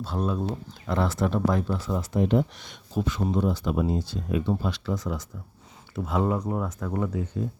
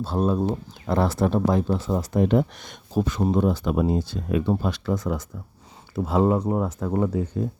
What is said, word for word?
ভালো লাগলো। আর রাস্তাটা বাইপাস রাস্তা, এটা খুব সুন্দর রাস্তা বানিয়েছে, একদম ফার্স্ট ক্লাস রাস্তা। তো ভালো লাগলো রাস্তাগুলো দেখে।